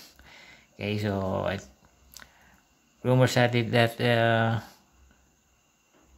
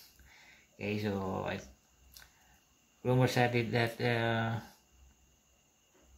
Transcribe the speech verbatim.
Okay, so I, rumors had it that uh,